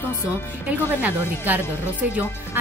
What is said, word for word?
El gobernador Ricardo Rosselló